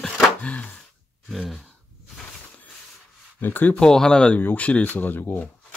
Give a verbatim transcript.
네. 네, 크리퍼 하나 가지고 욕실에 있어가지고